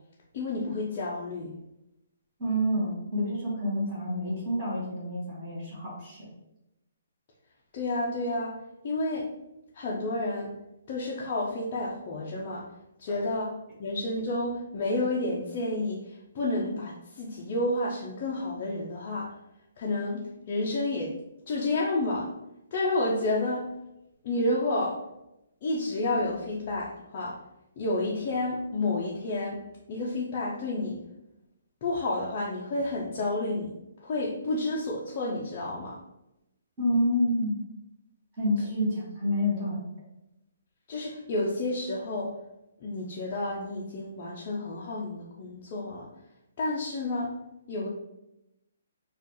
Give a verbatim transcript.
因为你不会焦虑。嗯，有些时候可能早上没听到一些东西，反而也是好事。对呀，对呀，因为很多人都是靠 feedback 活着嘛，觉得人生中没有一点建议，不能把自己优化成更好的人的话，可能人生也就这样吧。但是我觉得，你如果一直要有 feedback 的话，有一天某一天一个 feedback 对你不好的话，你会很焦虑，你会不知所措，你知道吗？嗯，那你继续讲，还蛮有道理的。就是有些时候，你觉得你已经完成很好你的工作了，但是呢，有